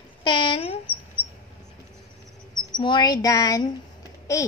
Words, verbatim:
ten more than eight.